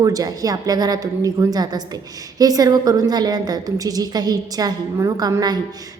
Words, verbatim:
ऊर्जा ही आपल्या घरातून निघून जात असते. हे सर्व करून झाल्यानंतर तुमची जी काही इच्छा आहे, मनोकामना आहे